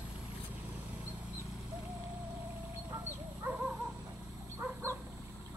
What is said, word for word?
(no speech)